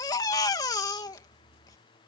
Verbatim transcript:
(no speech)